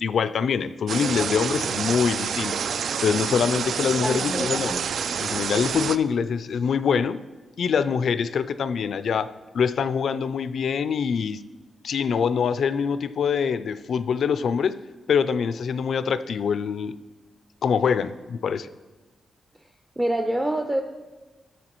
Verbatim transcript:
Igual también, el fútbol inglés de hombres es muy distinto. Entonces no solamente que las mujeres inglesas, no. En general el fútbol inglés es, es muy bueno y las mujeres creo que también allá lo están jugando muy bien y sí, no, no va a ser el mismo tipo de, de fútbol de los hombres, pero también está siendo muy atractivo el cómo juegan, me parece. Mira, yo te